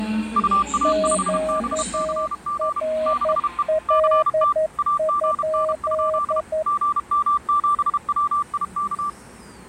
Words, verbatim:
(no speech)